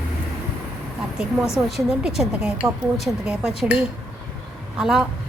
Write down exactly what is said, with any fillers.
కార్తీక మాసం వచ్చిందంటే చింతకాయ పప్పు చింతకాయ పచ్చడి అలా